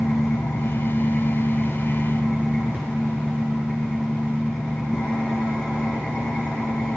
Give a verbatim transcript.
(no speech)